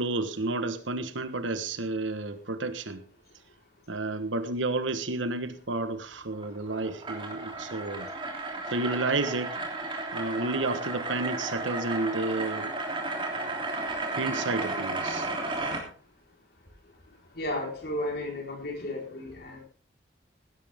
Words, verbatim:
Those not as punishment but as uh, protection. Um, but we always see the negative part of uh, the life, you know. So so you realize it uh, only after the panic settles and uh, hindsight appears. Yeah, true. I mean, I completely agree. And